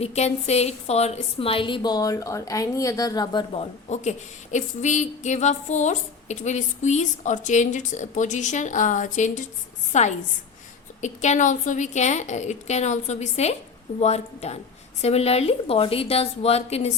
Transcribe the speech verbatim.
We can say it for smiley ball or any other rubber ball. Okay, if we give a force, it will squeeze or change its position, uh, change its size. So it can also be can it can also be say work done. Similarly, body does work in